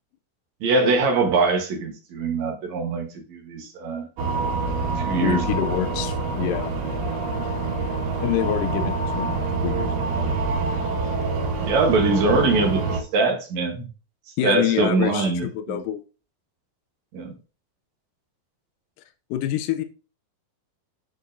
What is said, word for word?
Yeah, they have a bias against doing that. They don't like to do these uh, two years repeat awards. Yeah, and they've already given it to him two years ago. Yeah, but he's already in with the stats, man. Yeah, I mean, yeah, averaged triple double. Yeah. Well, did you see the